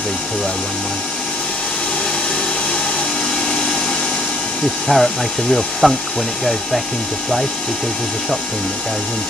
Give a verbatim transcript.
V two oh one one. This turret makes a real thunk when it goes back into place because there's a shot pin that goes into